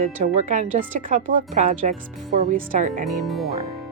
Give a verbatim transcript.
to work on just a couple of projects before we start any more.